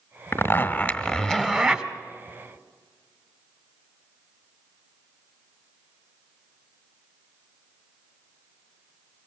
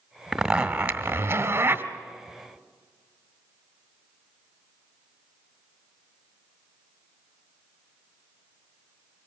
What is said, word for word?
(no speech)